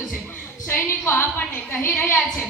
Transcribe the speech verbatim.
સૈનિકો આપણને કહી રહ્યા છે